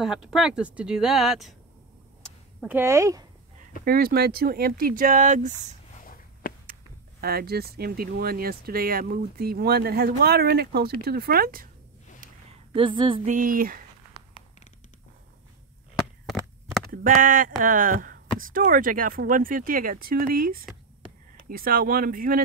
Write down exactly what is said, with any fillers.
I have to practice to do that. Okay, here's my two empty jugs. I just emptied one yesterday. I moved the one that has water in it closer to the front. This is the the bag, uh, the storage I got for one fifty. I got two of these. You saw one a few minutes